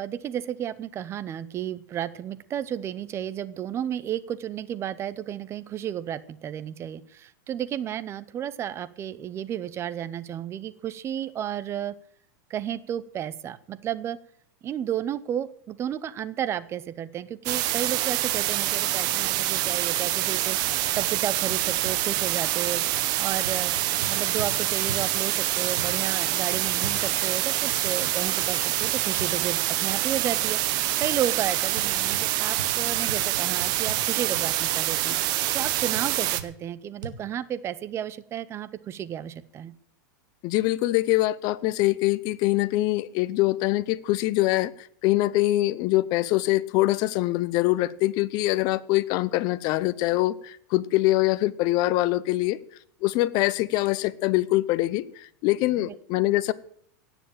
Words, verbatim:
अ, देखिए जैसा कि आपने कहा ना कि प्राथमिकता जो देनी चाहिए जब दोनों में एक को चुनने की बात आए तो कहीं न कहीं खुशी को प्राथमिकता देनी चाहिए। तो देखिए मैं ना थोड़ा-सा आपके ये भी विचार जानना चाहूँगी कि खुशी और कहें तो पैसा मतलब इन दोनों को दोनों का अंतर आप कैसे करते हैं? क्योंकि कई लोग तो ऐसे कहते हैं कि अरे पैसे में मुझे चाहिए, पैसे से ही तो सब कुछ आप खरीद सकते हो, खुश हो जाते हो और मतलब जो आपको चाहिए वो आप ले सकते हो, बढ़िया गाड़ी में घूम सकते हो, सब कुछ कहीं से कर सकते हो, तो खुशी तो फिर अपने आप ही हो जाती है। कई लोगों का ऐसा भी मानना है कि आपने जैसा कहा कि आप खुशी को प्राथमिकता देते हैं, तो आप चुनाव कैसे करते हैं कि मतलब कहाँ पे पैसे की आवश्यकता है, कहाँ पे खुशी की आवश्यकता है? जी, बिल्कुल देखिए, बात तो आपने सही कही कि कहीं न कहीं एक जो होता है ना कि खुशी जो है, कहीं न कहीं जो पैसों से थोड़ा-सा संबंध ज़रूर रखती है, क्योंकि अगर आप कोई काम करना चाह रहे हो, चाहे वो खुद के लिए हो या फिर परिवार वालों के लिए, उसमें पैसे की आवश्यकता बिल्कुल पड़ेगी। लेकिन बिल मैंने जैसा